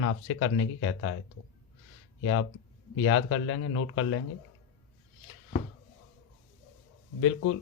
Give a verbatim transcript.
आपसे करने की कहता है। तो या आप याद कर लेंगे, नोट कर लेंगे। बिल्कुल